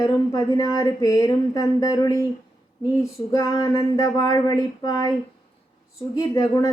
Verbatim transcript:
தரும் பதினாறு பேரும் தந்தருளி நீ சுகானந்த வாழ்வழிப்பாய். சுகிர்த குண